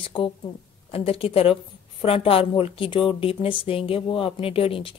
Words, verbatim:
इसको अंदर की तरफ फ्रंट आर्म होल की जो डीपनेस देंगे वो आपने डेढ़ इंच